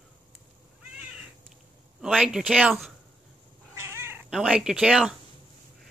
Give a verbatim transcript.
I wagged your tail. I wagged your tail.